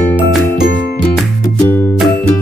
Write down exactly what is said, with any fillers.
(no speech)